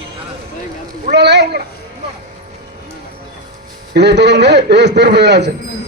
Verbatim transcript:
இதைத் தொடர்ந்து தீர்ப்பு